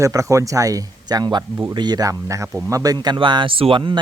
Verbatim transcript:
อำเภอประโคนชัยจังหวัดบุรีรัมย์นะครับผมมาเบิ่งกันว่าสวนใน